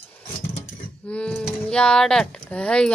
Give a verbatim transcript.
हम्म यार अटका है।